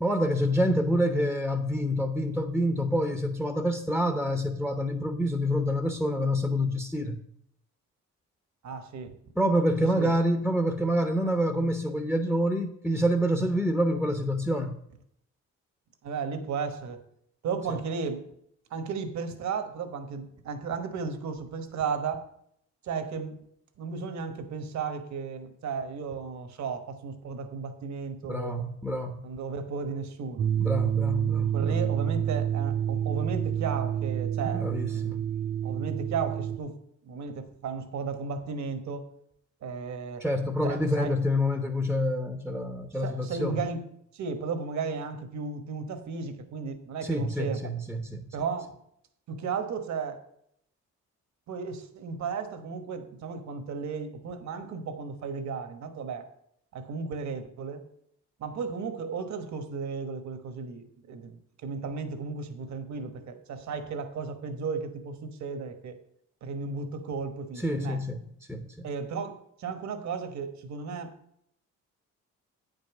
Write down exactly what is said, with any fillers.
Ma guarda che c'è gente pure che ha vinto, ha vinto, ha vinto, poi si è trovata per strada e si è trovata all'improvviso di fronte a una persona che non ha saputo gestire. Ah, sì. Proprio perché sì, magari, proprio perché magari non aveva commesso quegli errori che gli sarebbero serviti proprio in quella situazione. Eh beh, lì può essere. Però sì, anche lì, anche lì per strada, dopo anche, anche, anche per il discorso per strada, cioè che non bisogna anche pensare che, cioè io non so, faccio uno sport da combattimento, bravo, bravo, non devo avere paura di nessuno. Bravo, bravo, bravo. Quello lì ovviamente è ovviamente chiaro che, cioè, bravissimo. Ovviamente è chiaro che se tu ovviamente fai uno sport da combattimento, eh, certo, provi cioè, a difenderti sei, nel momento in cui c'è la, la situazione. Sei magari, sì, poi dopo magari è anche più tenuta fisica, quindi non è sì, che non sì, serve. Sì, sì, sì, però sì, più che altro c'è. Poi in palestra comunque, diciamo che quando ti alleni, ma anche un po' quando fai le gare, intanto vabbè, hai comunque le regole, ma poi comunque oltre al discorso delle regole, quelle cose lì, che mentalmente comunque si può tranquillo, perché cioè, sai che la cosa peggiore che ti può succedere è che prendi un brutto colpo e sì, sì, sì, sì, sì. Eh, però c'è anche una cosa che secondo me